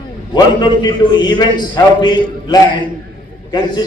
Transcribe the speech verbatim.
one hundred twenty-two events have been planned consisting